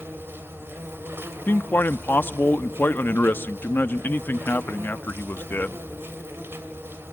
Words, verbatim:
It seemed quite impossible and quite uninteresting to imagine anything happening after he was dead.